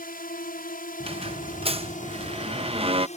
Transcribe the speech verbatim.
(no speech)